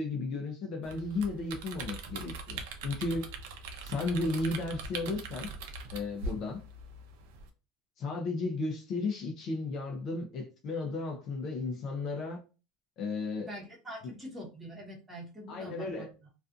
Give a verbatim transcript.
gibi görünse de bence yine de yapılmaması gerekiyor. Çünkü sen bu iyi dersi alırsan e, buradan sadece gösteriş için yardım etme adı altında insanlara e, belki de takipçi topluyor. Evet, belki de bu aynen öyle.